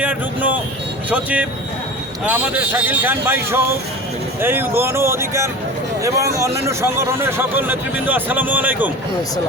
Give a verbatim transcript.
যুগ্ম সচিব আমাদের শাকিল খান ভাই সহ এই গণ অধিকার এবং অন্যান্য সংগঠনের সকল নেতৃবৃন্দ, আসসালামু আলাইকুম।